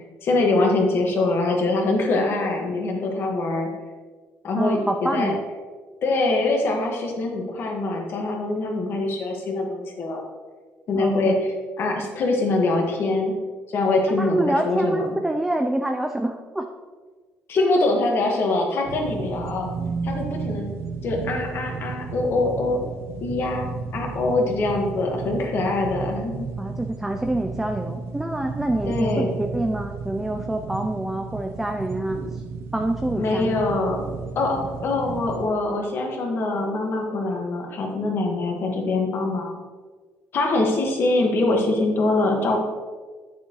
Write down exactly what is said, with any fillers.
现在已经完全接受了，然后觉得它很可爱，每天逗它玩儿，然后啊，好也棒呀！在，对，因为小孩学习的很快嘛，教他东西，他很快就学到新的东西了。现在 OK，会啊，特别喜欢聊天，虽然我也听不懂他在说聊天吗？四个什么。月，你跟他聊什么？听不懂他聊什么，他跟你聊，他会不停的就啊啊啊，哦哦哦，咿呀啊哦，就这样子，很可爱的。啊，就是尝试跟你交流。那那你你会疲对，惫吗？有没有说保姆啊或者家人啊帮助一下没有。你？哦哦，我我我先生的妈妈过来了，孩子的奶奶在这边帮忙，她很细心，比我细心多了，照